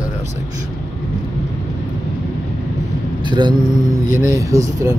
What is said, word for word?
Arsaymış. Tren, yeni hızlı tren